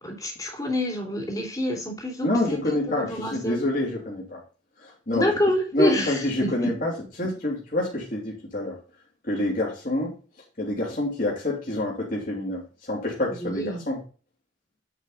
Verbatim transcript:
Heu, tu tu connais, genre, les filles, elles sont plus Non, je connais obsédées pas, par je rapport à suis ça. désolé, je connais pas. Non, D'accord. non, quand je dis je connais pas, c'est- tu sais, tu, tu vois ce que je t'ai dit tout à l'heure, que les garçons, il y a des garçons qui acceptent qu'ils ont un côté féminin. Ça n'empêche pas qu'ils soient des Oui. garçons.